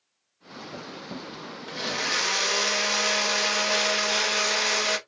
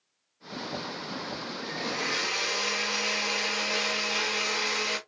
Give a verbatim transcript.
(no speech)